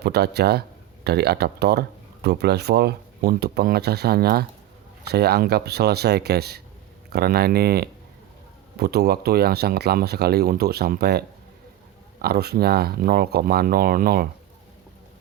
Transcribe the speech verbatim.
Input aja dari adaptor dua belas volt. Untuk pengecasannya saya anggap selesai guys, karena ini butuh waktu yang sangat lama sekali untuk sampai arusnya nol koma nol nol.